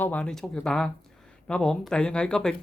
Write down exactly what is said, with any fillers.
เข้ามาในโชคชะตานะครับผมแต่ยังไงก็เป็น